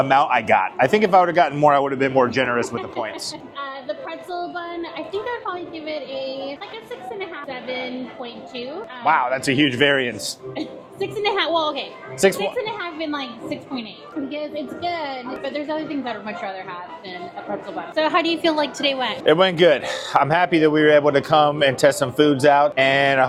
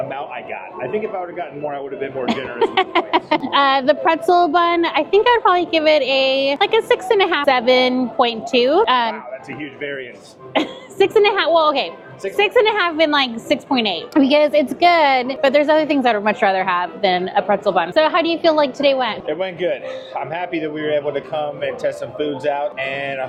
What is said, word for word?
amount I got. I think if I would have gotten more, I would have been more generous with the points. Uh, the pretzel bun, I think I would probably give it a like a six and a half, seven point two. Um, wow, that's a huge variance. Six and a half, well, okay. Six, six and a half and like six point eight because it's good, but there's other things I would much rather have than a pretzel bun. So how do you feel like today went? It went good. I'm happy that we were able to come and test some foods out, and